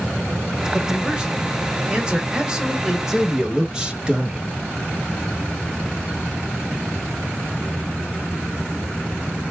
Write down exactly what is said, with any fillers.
But conversely, ants are absolutely... Silvio looks stunning.